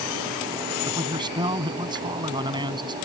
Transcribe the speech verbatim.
The winter snow that once fallen on Anansi